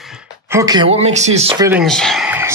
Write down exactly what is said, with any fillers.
Okay, what makes these fittings